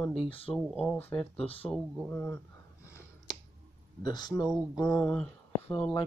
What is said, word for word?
They so off after so gone. The snow gone. Felt like